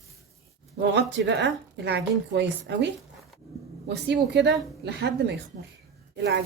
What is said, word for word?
واغطي بقى العجين كويس قوي واسيبه كده لحد ما يخمر العجين.